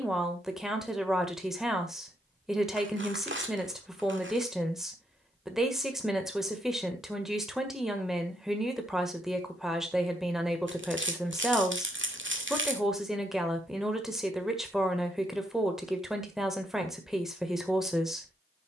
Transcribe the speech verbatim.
Meanwhile, the Count had arrived at his house. It had taken him six minutes to perform the distance, but these six minutes were sufficient to induce twenty young men who knew the price of the equipage they had been unable to purchase themselves to put their horses in a gallop in order to see the rich foreigner who could afford to give twenty thousand francs apiece for his horses.